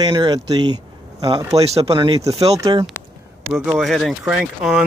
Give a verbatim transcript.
container at the uh, place up underneath the filter. We'll go ahead and crank on